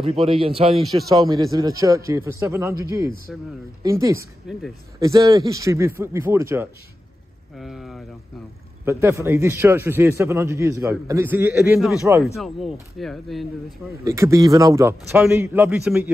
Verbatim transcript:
Everybody, and Tony's just told me there's been a church here for seven hundred years. seven hundred. In Disk? In Disk. Is there a history before, before the church? Uh, I don't know. But definitely this church was here seven hundred years ago. And it's at the, at the end not, of this road? It's not more. Yeah, at the end of this road. It could be even older. Tony, lovely to meet you.